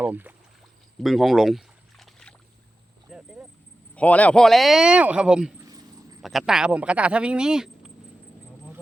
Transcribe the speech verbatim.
บึงคลองหลงพอแล้วพอแล้วครับผมปากกาตาครับผมปากกาตาถ้าวิ่งนี้